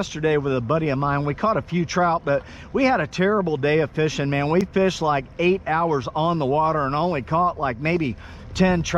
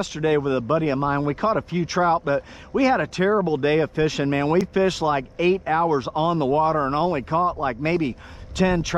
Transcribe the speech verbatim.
Yesterday with a buddy of mine, we caught a few trout, but we had a terrible day of fishing, man. We fished like eight hours on the water and only caught like maybe ten trout.